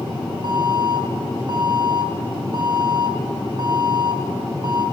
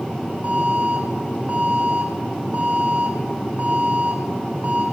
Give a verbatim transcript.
(no speech)